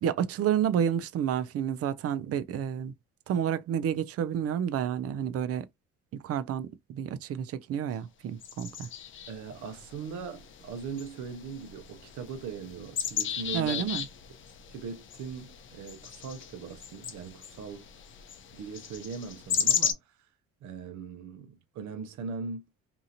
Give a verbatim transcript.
Ya açılarına bayılmıştım ben filmin zaten. Be- e, tam olarak ne diye geçiyor bilmiyorum da yani hani böyle yukarıdan bir açıyla çekiliyor ya film komple. Ee, aslında az önce söylediğim gibi o kitaba dayanıyor. Tibet'in Ha, öyle mi? Tibet'in e, kutsal kitabı aslında. Yani kutsal diye söyleyemem sanırım ama em, önemsenen